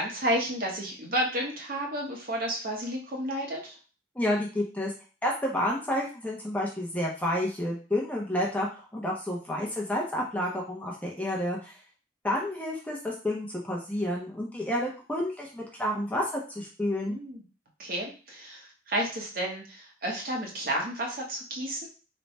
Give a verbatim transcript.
Anzeichen, dass ich überdüngt habe, bevor das Basilikum leidet? Ja, die gibt es. Erste Warnzeichen sind zum Beispiel sehr weiche, dünne Blätter und auch so weiße Salzablagerungen auf der Erde. Dann hilft es, das Düngen zu pausieren und die Erde gründlich mit klarem Wasser zu spülen. Hm, okay. Reicht es denn, öfter mit klarem Wasser zu gießen?